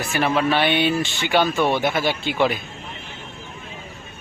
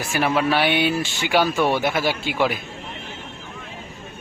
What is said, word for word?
Jersey number nine Srikanta, দেখা যাক কি করে।